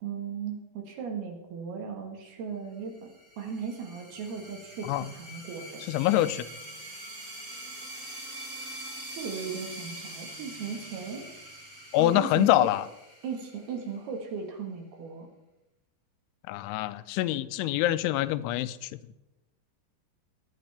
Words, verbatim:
嗯，我去了美国，然后去了日本，我还蛮想要之后再去一趟啊，韩国的，是什么时候去的？这个有一点想不起来。疫情前，哦，哦，那很疫情早了疫情疫情后去了一趟美国，啊，是你是你一个人去的吗？还是跟朋友一起去的？